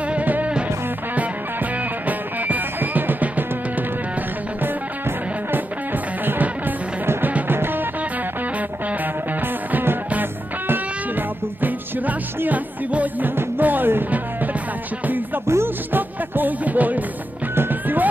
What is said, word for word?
Вчера был день вчерашний, а сегодня ноль. Так значит, ты забыл, что такое боль.